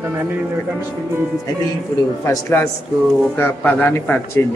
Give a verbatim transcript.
అయితే ఇప్పుడు first class ఒక పదాన్ని పరిచయం